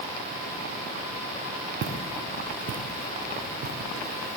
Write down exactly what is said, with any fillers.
(no speech)